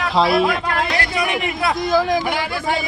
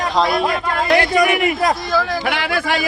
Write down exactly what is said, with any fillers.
ਖਾਈ